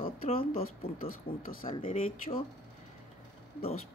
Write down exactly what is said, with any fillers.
otro, dos puntos juntos al derecho, dos